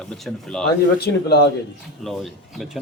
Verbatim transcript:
ਬੱਚੇ ਨੂੰ ਪਿਲਾ ਹਾਂਜੀ ਬੱਚੇ ਨੂੰ ਪਿਲਾ ਕੇ ਜੀ ਲਓ ਜੀ ਬੱਚੇ